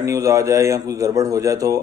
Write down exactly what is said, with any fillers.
news आ जाए या कोई गड़बड़ हो जाए तो